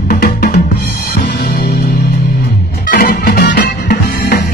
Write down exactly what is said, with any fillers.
(no speech)